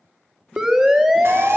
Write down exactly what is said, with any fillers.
(no speech)